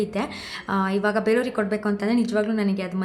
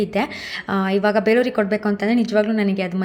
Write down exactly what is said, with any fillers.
ಇದ್ದೆ. ಇವಾಗ ಬೇಲೂರಿಗೆ ಕೊಡಬೇಕು ಅಂತಲೇ ನಿಜವಾಗ್ಲೂ ನನಗೆ ಅದು